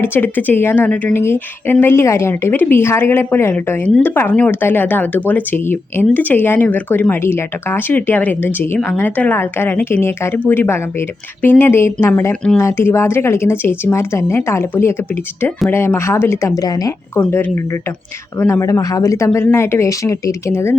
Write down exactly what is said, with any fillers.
പഠിച്ചെടുത്ത് ചെയ്യാന്ന് പറഞ്ഞിട്ടുണ്ടെങ്കിൽ വലിയ കാര്യമാണ് കേട്ടോ. ഇവർ ബീഹാറികളെ പോലെയാണ് കേട്ടോ, എന്ത് പറഞ്ഞു കൊടുത്താലും അത് അതുപോലെ ചെയ്യും. എന്ത് ചെയ്യാനും ഇവർക്കൊരു മടിയില്ല കേട്ടോ, കാശ് കിട്ടിയാൽ അവരെന്തും ചെയ്യും. അങ്ങനത്തെ ഉള്ള ആൾക്കാരാണ് കെനിയക്കാർ ഭൂരിഭാഗം പേരും. പിന്നെ ദേ നമ്മുടെ തിരുവാതിര കളിക്കുന്ന ചേച്ചിമാർ തന്നെ താലപ്പൊലിയൊക്കെ പിടിച്ചിട്ട് നമ്മുടെ മഹാബലി തമ്പുരാനെ കൊണ്ടുവരുന്നുണ്ട് കേട്ടോ. അപ്പോൾ നമ്മുടെ മഹാബലി തമ്പുരാനായിട്ട് വേഷം കെട്ടിയിരിക്കുന്നത്